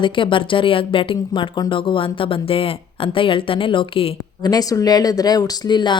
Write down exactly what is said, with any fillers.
ಅದಕ್ಕೆ ಭರ್ಜರಿಯಾಗಿ ಬ್ಯಾಟಿಂಗ್ ಮಾಡ್ಕೊಂಡು ಹೋಗುವ ಅಂತ ಬಂದೆ ಅಂತ ಹೇಳ್ತಾನೆ ಲೋಕಿ. ಮಗನೇ ಸುಳ್ಳು ಹೇಳಿದ್ರೆ ಉಡ್ಸ್ಲಿಲ್ಲ